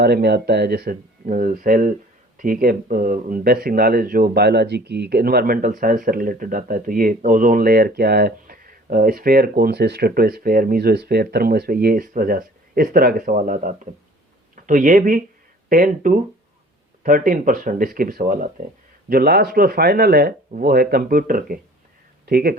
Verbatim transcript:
बारे में आता है, जैसे सेल, ठीक है, बेसिक नॉलेज जो बायोलॉजी की, एनवायरमेंटल साइंस से रिलेटेड आता है, तो ये ओजोन लेयर क्या है, स्फेयर कौन से, स्ट्रेटोस्फेयर, मीजोस्फेयर, थर्मोस्फेयर, ये इस वजह से इस तरह के सवाल आते हैं। तो ये भी टेन टू थर्टीन परसेंट इसके भी सवाल आते हैं। जो लास्ट और फाइनल है वो है कंप्यूटर के, ठीक है।